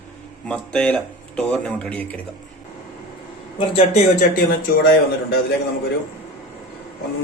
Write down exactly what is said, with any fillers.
മത്തയില തോരൻ അങ്ങോട്ട് റെഡിയാക്കി എടുക്കാം. ഒരു ചട്ടി ചട്ടി ഒന്ന് ചൂടായി വന്നിട്ടുണ്ട്. അതിലേക്ക് നമുക്കൊരു